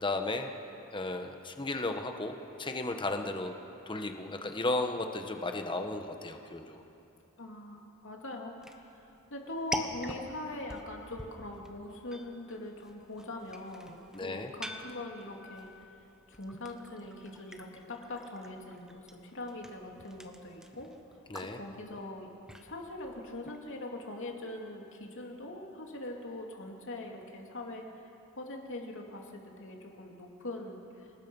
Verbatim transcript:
그다음에 어 숨기려고 하고 책임을 다른 데로 돌리고 약간 이런 것들이 좀 많이 나오는 것 같아요, 기본적으로. 아, 맞아요. 근데 또 우리 사회에 약간 좀 그런 모습들을 좀 보자면 네. 가끔은 이렇게 중산층의 기준이 이렇게 딱딱 정해진 무슨 피라미드 같은 것도 있고 네. 거기서 사실은 그 중산층이라고 정해진 기준도 사실은 또 전체 이렇게 사회 퍼센테이지로 봤을 때 되게 조금 높은